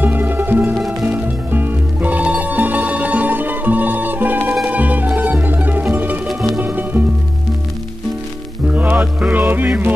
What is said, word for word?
Kad plovimo